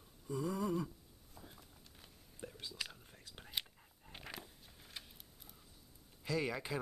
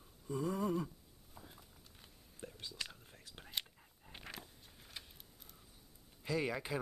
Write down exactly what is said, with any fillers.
Mm. There was no sound effects, but I had to add that. Hey, I kind of